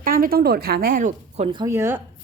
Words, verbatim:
ก้าวไม่ต้องโดดขาแม่ลูกขนเขาเยอะ